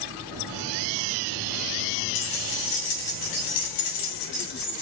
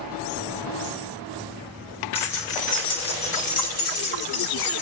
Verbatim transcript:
(no speech)